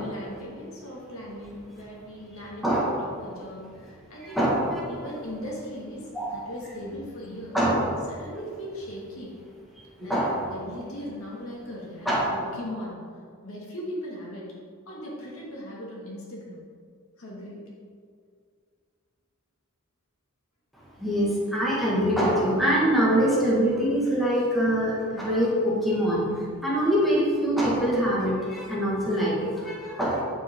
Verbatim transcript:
landing, soft landing, that we land into a proper job, and then when even industries that were stable for years suddenly feel shaky. Like stability is now like a rare Pokemon where few people have it, or they pretend to have it on Instagram. Agreed. Yes, I agree with you. And nowadays, stability is like a rare Pokemon, and only very few people have it and also like it.